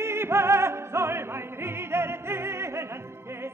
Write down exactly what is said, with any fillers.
Liebe soll mein Rieder tönen,